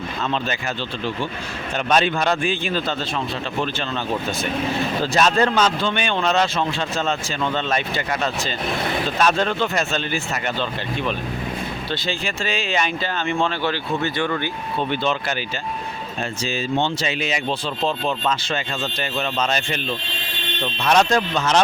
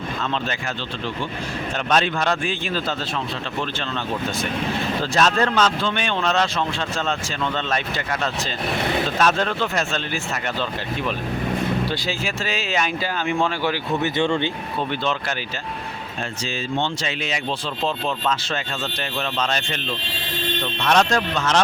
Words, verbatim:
আমার দেখা যতটুকু তারা বাড়ি ভাড়া দিয়ে কিন্তু তাদের সংসারটা পরিচালনা করতেছে। তো যাদের মাধ্যমে ওনারা সংসার চালাচ্ছেন, ওনার লাইফটা কাটাচ্ছেন, তো তাদেরও তো ফ্যাসিলিটিস থাকা দরকার, কি বলেন? তো সেই ক্ষেত্রে এই আইনটা আমি মনে করি খুবই জরুরি, খুবই দরকার এটা, যে মন চাইলে এক বছর পর পর পাঁচশো এক হাজার টাকা করে বাড়ায় ফেললো। তো ভাড়াতে ভাড়া